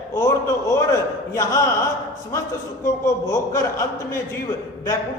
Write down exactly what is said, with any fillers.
और तो और यहाँ समस्त सुखों को भोग कर अंत में जीव वैकुंठ